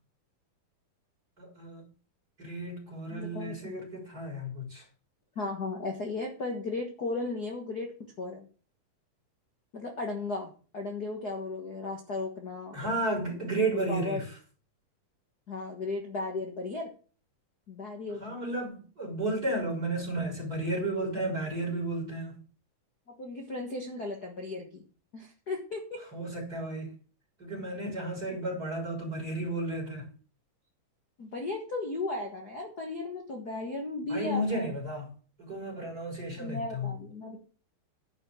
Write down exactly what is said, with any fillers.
Great coral बताओ। ऐसे करके था यार कुछ। हाँ हाँ, ऐसा ही है, पर ग्रेट कोरल नहीं है वो, ग्रेट कुछ और है। मतलब अड़ंगा, अड़ंगे को क्या बोलोगे, रास्ता रोकना, हाँ, ग्रेट बैरियर रुकावट। रीफ। हाँ, ग्रेट बैरियर, बैरियर, बैरियर। हाँ मतलब बोलते हैं लोग, मैंने सुना है ऐसे, बैरियर भी बोलते हैं, बैरियर भी बोलते हैं। आप उनकी प्रोनाउंसिएशन गलत है, बैरियर की। हो सकता है भाई, क्योंकि मैंने जहां से एक बार पढ़ा था तो बैरियर ही बोल रहे थे। बैरियर तो यू आएगा ना यार, बैरियर में तो, बैरियर में बी भाई मुझे आता नहीं है। पता, रुको मैं प्रोनाउंसिएशन मैं देखता बता हूँ। रही हूँ, मैं